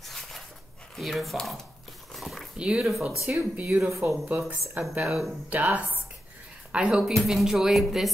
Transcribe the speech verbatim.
Beautiful. Beautiful. Two beautiful books about dusk. I hope you've enjoyed this